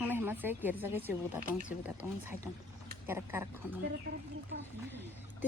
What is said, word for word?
này mà sẽ kiệt ra cái chiều bù tạt tông chiều bù tạt tông sai tông cái đặc cái đặc không